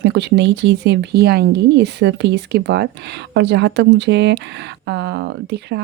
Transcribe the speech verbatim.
में कुछ नई चीज़ें भी आएंगी इस फेज़ के बाद। और जहाँ तक मुझे आ, दिख रहा